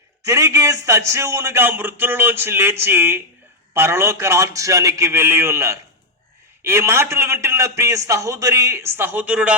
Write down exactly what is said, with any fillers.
తిరిగి సజీవునిగా మృతులలోంచి లేచి పరలోక రాజ్యానికి వెళ్ళి ఉన్నారు. ఈ మాటలు వింటున్న ప్రియ సహోదరి సహోదరుడా,